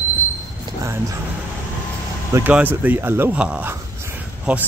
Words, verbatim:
And the guys at the Aloha hostel